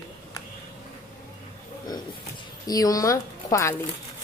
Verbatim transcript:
E uma Quali.